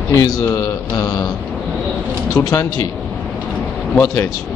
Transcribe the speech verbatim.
is uh, uh, two twenty wattage.